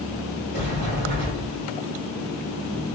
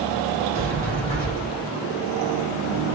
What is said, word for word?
(no speech)